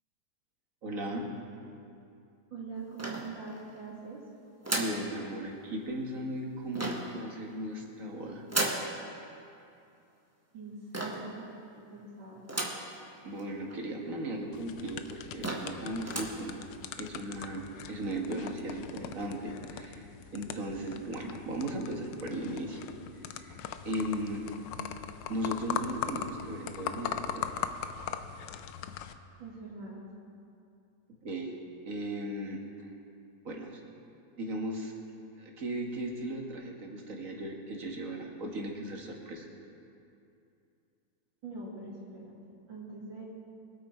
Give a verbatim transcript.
Hola, Hola, ¿cómo estás? ¿Qué haces? bien, amor, aquí pensando en cómo va a ser nuestra boda. ¿En serio? ¿Qué pensabas? Bueno, quería planearlo contigo porque vos sabemos que esto es una, es un evento demasiado importante. Entonces, bueno, vamos a empezar por el inicio. Em, Nosotros no nos tenemos que ver todavía, ¿verdad? Es verdad. Ok. em, bueno, digamos, ¿qué, qué estilo de traje te gustaría yo- que yo llevara? ¿O tiene que ser sorpresa? No, pero espérate. Antes de